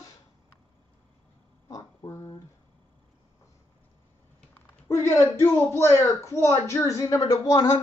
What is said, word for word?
Awkward. We've got a dual player quad jersey number to one hundred.